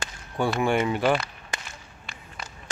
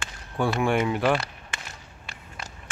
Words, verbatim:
권성남입니다.